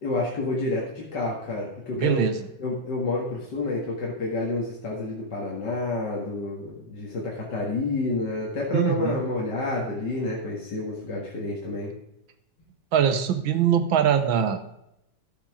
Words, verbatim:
Eu acho que eu vou direto de carro, cara, porque eu quero, Beleza. eu, eu moro pro sul, né? Então eu quero pegar ali uns estados ali do Paraná, do, de Santa Catarina, até para dar uma, Uhum. uma olhada ali, né? Conhecer alguns lugares diferentes também. Olha, subindo no Paraná.